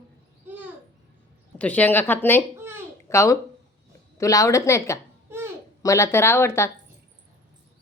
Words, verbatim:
तू शेंगा खात नाही? काहून? तुला आवडत नाहीत का? मला तर आवडतात.